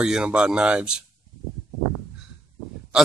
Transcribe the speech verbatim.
Arguing about knives.